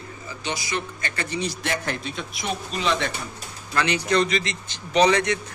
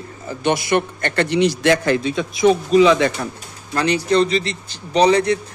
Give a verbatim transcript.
দর্শক একটা জিনিস দেখাই, দুইটা চোখগুলা দেখান, মানে কেউ যদি বলে যে